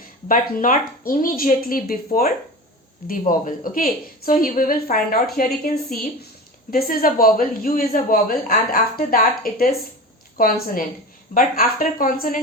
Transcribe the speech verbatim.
but not immediately before the vowel. Okay, so here we will find out. Here you can see this is a vowel, U is a vowel, and after that it is consonant. But after consonant